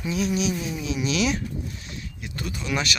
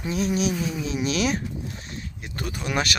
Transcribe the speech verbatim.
Ні-ні-ні-ні-ні. І тут вона зараз